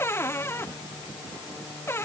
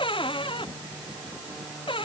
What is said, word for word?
(no speech)